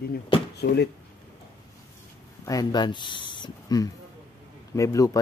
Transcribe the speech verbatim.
Sulit. Ayan, bands. Mm. May blue pa.